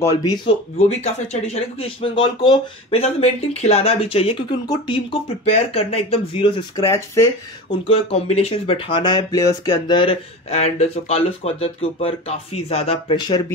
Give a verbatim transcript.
बंगाल भी, सो वो भी काफी अच्छा एडिशन है क्योंकि ईस्ट बंगाल को मेरे हिसाब से मेन टीम खिलाना भी चाहिए क्योंकि उनको टीम को प्रिपेयर करना एकदम जीरो से स्क्रैच से, उनको कॉम्बिनेशंस बैठाना है प्लेयर्स के अंदर एंड सो कार्लोस क्वाद्राडो के ऊपर काफी ज्यादा प्रेशर भी